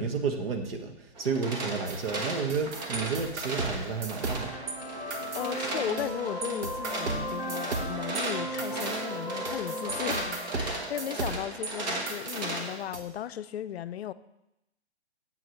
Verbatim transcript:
肯定是不成问题的，所以我就选择来这。然后我觉得你这个其实选择还蛮棒的。呃，是我感觉我对于自己就是能力太相信能力太有自信，但是没想到最后还是一年的话，我当时学语言没有